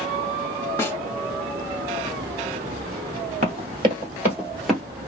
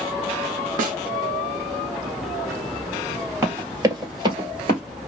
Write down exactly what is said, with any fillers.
(no speech)